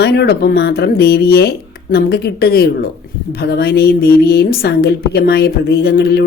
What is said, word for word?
ഭഗവാനോടൊപ്പം മാത്രം ദേവിയെ നമുക്ക് കിട്ടുകയുള്ളൂ. ഭഗവാനെയും ദേവിയെയും സാങ്കല്പികമായ പ്രതീകങ്ങളിലൂടെ